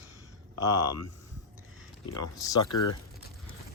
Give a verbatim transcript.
Um, you know, sucker